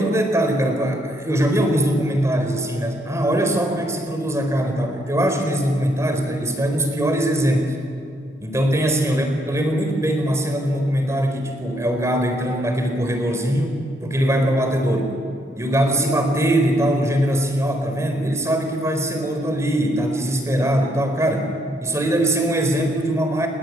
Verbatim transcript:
Um detalhe, cara, eu já vi alguns documentários assim, né? Ah, olha só como é que se produz a carne e tal. Eu acho que nesses documentários, cara, eles pegam os piores exemplos. Então tem assim, eu lembro, eu lembro muito bem de uma cena de um documentário que tipo, é o gado entrando naquele corredorzinho, porque ele vai para o batedouro. E o gado se batendo e tal, no gênero assim, ó, tá vendo? Ele sabe que vai ser morto ali, tá desesperado e tal. Cara, isso ali deve ser um exemplo de uma máquina